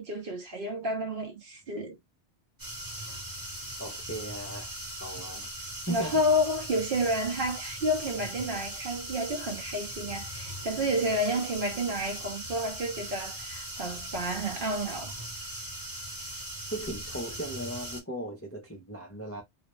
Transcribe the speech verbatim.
久久才用到那么一次。OK 啊，好玩。然后有些人他用平板电脑来看戏啊，就很开心啊。可是有些人用平板电脑来工作，他就觉得很烦、很懊恼。是挺抽象的啦，不过我觉得挺难的啦。